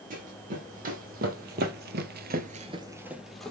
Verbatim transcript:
(no speech)